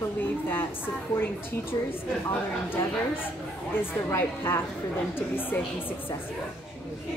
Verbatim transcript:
I believe that supporting teachers in all their endeavors is the right path for them to be safe and successful.